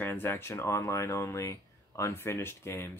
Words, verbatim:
transaction online only, unfinished games.